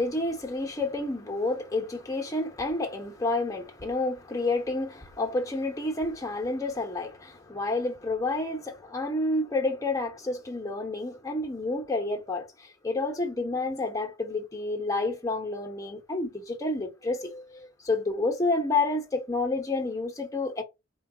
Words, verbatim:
Technology is reshaping both education and employment, you know, creating opportunities and challenges alike. While it provides unpredicted access to learning and new career paths, it also demands adaptability, lifelong learning, and digital literacy. So, those who embrace technology and use it to